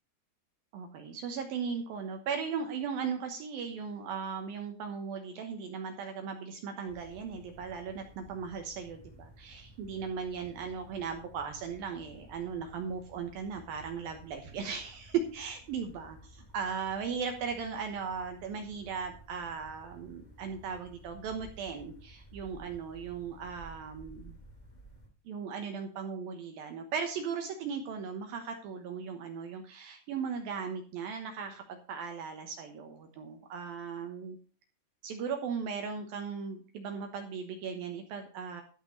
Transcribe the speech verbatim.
Okey. So, sa tingin ko 'no, pero yung yung ano kasi, eh, yung, um, yung pangungulila hindi naman talaga mabilis matanggal 'yan, eh, 'di ba? Lalo na't napamahal sa'yo, 'di ba? Hindi naman 'yan ano, kinabukasan lang, eh, ano naka-move on ka na, parang love life 'yan, 'di ba? Ah, mahirap talagang ano, da mahirap, um, anong tawag dito, gamutin yung ano, yung, um, yung ano ng pangungulila 'no. Pero siguro sa tingin ko 'no, makakatulong yung ano, yung yung mga gamit niya na nakakapagpaalala sa'yo 'no. Um, siguro kung meron kang ibang mapagbibigyan niyan ipag ah